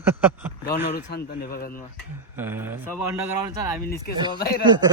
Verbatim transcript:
डनहरू छन् त नेपालमा सब अन्डरग्राउन्ड छ हामी निस्केछौँ बाहिर